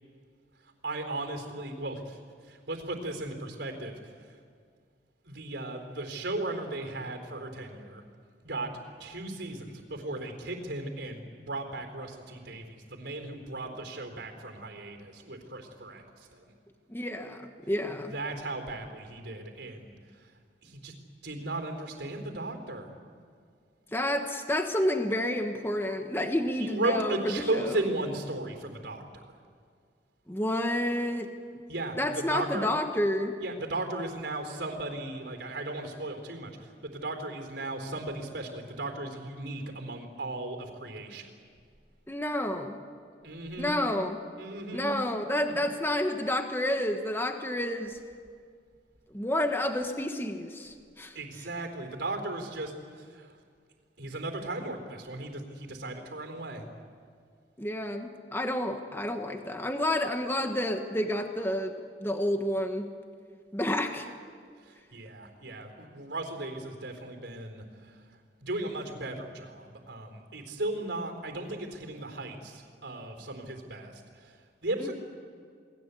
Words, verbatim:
I honestly, well, let's put this into perspective. The, uh, the showrunner they had for her tenure got two seasons before they kicked him and brought back Russell T Davies, the man who brought the show back from hiatus with Christopher Eccleston. Yeah, yeah. That's how badly he did, and he just did not understand the Doctor. That's that's something very important that you need he to know. He wrote a Chosen One story for the Doctor. What? Yeah. That's not doctor, the Doctor. Yeah, the Doctor is now somebody, like, I, I don't want to spoil too much, but the Doctor is now somebody special. Like, the Doctor is unique among all of creation. No. Mm-hmm. No. Mm-hmm. No. That That's not who the Doctor is. The Doctor is one of a species. Exactly. The Doctor is just, he's another Time Lord. This one, he, de- he decided to run away. Yeah, I don't. I don't like that. I'm glad. I'm glad that they got the the old one back. Yeah, yeah. Russell Davies has definitely been doing a much better job. Um, it's still not. I don't think it's hitting the heights of some of his best. The episode.